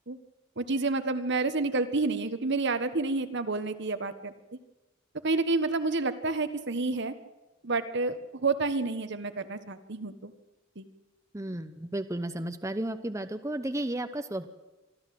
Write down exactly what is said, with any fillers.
वो चीज़ें मतलब मेरे से निकलती ही नहीं है क्योंकि मेरी आदत ही नहीं है इतना बोलने की या बात करने की। तो कहीं न कहीं मतलब मुझे लगता है कि सही है, बट होता ही नहीं है जब मैं करना चाहती हूँ तो। जी। हुँ, बिल्कुल मैं समझ पा रही हूँ आपकी बातों को और देखिए ये आपका स्व